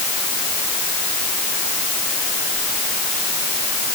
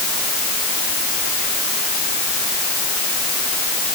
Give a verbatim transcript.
(no speech)